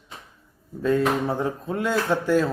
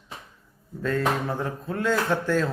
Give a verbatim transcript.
ਵੀ ਮਤਲਬ ਖੁੱਲੇ ਖੱਤੇ